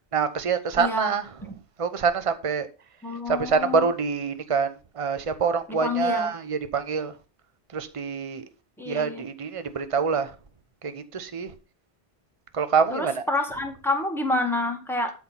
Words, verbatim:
Nah, ke ke sana. Iya. Aku ke sana sampai sampai sana baru Oh, di ini kan eh, siapa orang tuanya dipanggil. ya dipanggil. Terus di Iya, ya iya. di di ini ya diberitahu lah. Kayak gitu sih. Kalau kamu Terus gimana? perasaan kamu gimana? Kayak